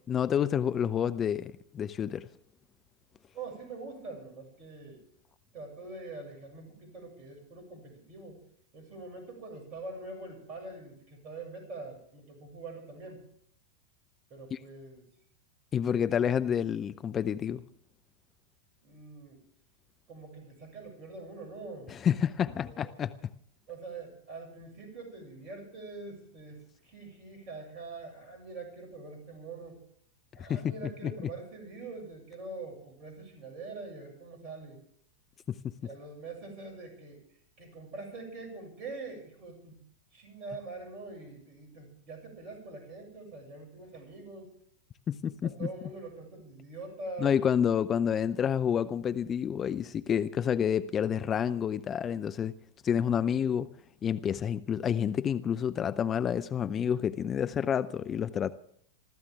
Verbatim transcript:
¿No te gustan los juegos de, de shooters? No, sí me gustan, nomás que trato de alejarme un poquito de lo que es puro competitivo. En su momento cuando estaba nuevo el Paladins, que estaba en beta, me tocó jugarlo también. Pero ¿Y, pues, y por qué te alejas del competitivo? mm, como que te saca lo peor de uno, ¿no? Como, o sea, al principio te diviertes, es jiji, jaja, ah, mira, quiero probar este mono, ah, mira, quiero probar este virus, quiero comprar esta chingadera y a ver cómo sale. Y a los meses es de que, que compraste qué, con qué, hijo de tu chingada madre, ¿no? Y, te- y te- ya te peleas con la gente, o sea, ya no tienes amigos, a todo el mundo lo tratas de No, y idiota. cuando, cuando entras a jugar competitivo, ahí sí que, cosa que pierdes rango y tal, entonces tú tienes un amigo y empiezas incluso, hay gente que incluso trata mal a esos amigos que tiene de hace rato y los trata.